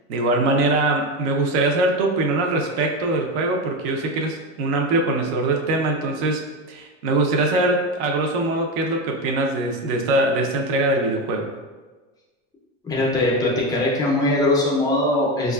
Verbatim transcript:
De igual manera, me gustaría saber tu opinión al respecto del juego, porque yo sé que eres un amplio conocedor del tema, entonces me gustaría saber a grosso modo qué es lo que opinas de, de esta, de esta entrega del videojuego. Mira, te platicaré que a muy grosso modo,